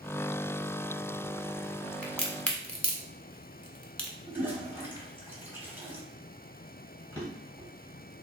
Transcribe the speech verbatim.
(no speech)